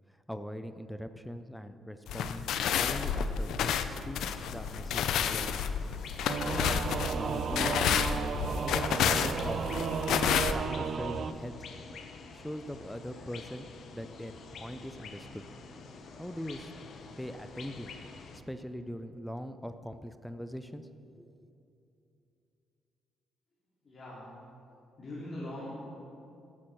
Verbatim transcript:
avoiding interruptions and responding only after we see the message clearly. Practice helps shows the other person that their point is understood. How do you stay attentive, especially during long or complex conversations? Yeah, during the long